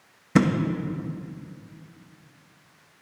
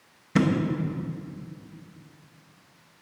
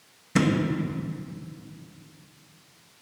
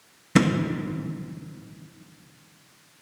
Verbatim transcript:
(no speech)